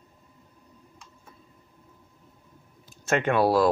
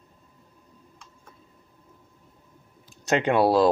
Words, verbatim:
Taking a little